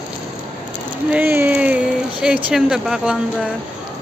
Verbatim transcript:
Hey, H and M de bağlandı.